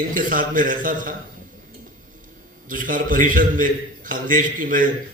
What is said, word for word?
इनके साथ में रहता था। दुष्कार परिषद में खानदेश की मैं